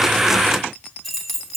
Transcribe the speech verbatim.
(no speech)